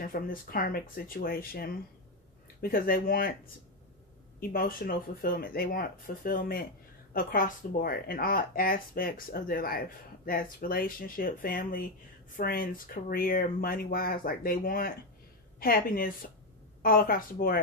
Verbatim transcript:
from this karmic situation because they want emotional fulfillment. They want fulfillment across the board in all aspects of their life. That's relationship, family, friends, career, money-wise. Like, they want happiness all across the board.